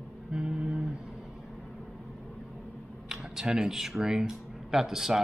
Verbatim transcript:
ten inch screen, about the size